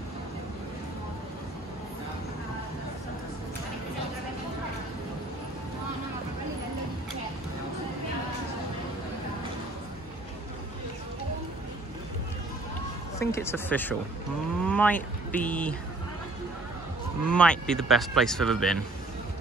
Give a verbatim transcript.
I think it's official. Might be, might be the best place I've ever been.